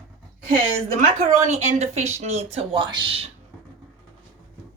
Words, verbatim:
because the macaroni and the fish need to wash.